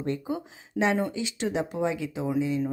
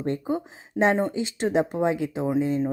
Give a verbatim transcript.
ಬೇಕು. ನಾನು ಇಷ್ಟು ದಪ್ಪವಾಗಿ ತೊಗೊಂಡಿನಿ ನೋಡಿ.